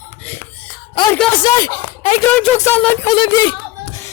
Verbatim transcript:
Arkadaşlar ekran çok sallanıyor olabilir.